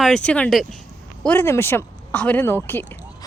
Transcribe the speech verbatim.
കാഴ്ച കണ്ട് ഒരു നിമിഷം അവനെ നോക്കി.